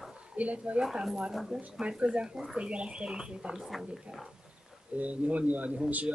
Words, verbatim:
Illetve a japán marhahúst, mert közel pont égelesztő részvételi szándékát.